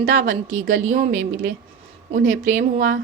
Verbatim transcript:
वृंदावन की गलियों में मिले। उन्हें प्रेम हुआ